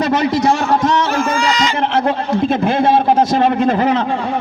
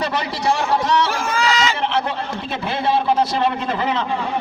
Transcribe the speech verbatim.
বলটি যাওয়ার কথা দিকে ধেয়ে যাওয়ার কথা সেভাবে কিন্তু হলো না।